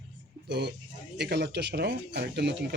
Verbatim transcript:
তো এই কালারটা সরাও, আর একটা নতুন